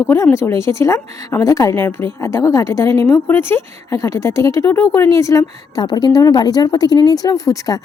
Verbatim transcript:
করে আমরা চলে এসেছিলাম আমাদের কালীনারায়ণপুরে। আর দেখো ঘাটের ধারে নেমেও পড়েছি, আর ঘাটের ধার থেকে একটা টোটোও করে নিয়েছিলাম। তারপর কিন্তু আমরা বাড়ি যাওয়ার পথে কিনে নিয়েছিলাম ফুচকা।